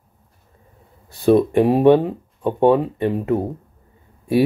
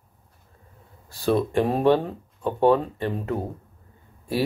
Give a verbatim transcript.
So M one upon M two